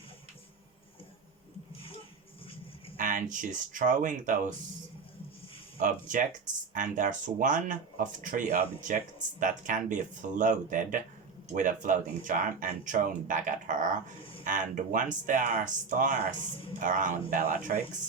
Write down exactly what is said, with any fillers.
And she's throwing those objects, and there's one of three objects that can be floated with a floating charm and thrown back at her. And once there are stars around Bellatrix,